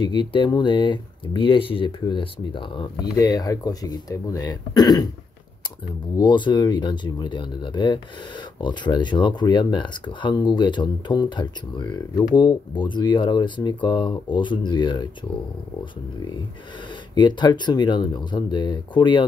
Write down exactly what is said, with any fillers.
이기 때문에 미래 시제 표현했습니다. 미래에 할 것이기 때문에 무엇을? 이란 질문에 대한 대답에 어, traditional Korean mask, 한국의 전통 탈춤을. 요거 뭐 주의하라 그랬습니까? 어순 주의하라 했죠. 어순 주의. 이게 탈춤이라는 명사인데 코리안